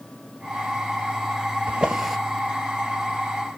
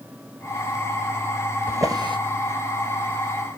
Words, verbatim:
(no speech)